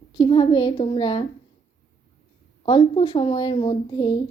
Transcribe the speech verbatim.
কিভাবে তোমরা অল্প সময়ের মধ্যেই